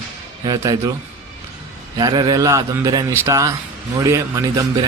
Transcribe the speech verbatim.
ಹೇಳ್ತಾಯಿದ್ರು. ಯಾರ್ಯಾರೆಲ್ಲ ದಮ್ ಬಿರಿಯಾನಿ ಇಷ್ಟ ನೋಡಿ ಮನಿ ದಮ್ ಬಿರಿಯಾನಿ